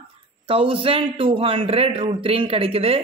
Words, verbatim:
Thousand two hundred root த்ரீன்னு கிடைக்குது.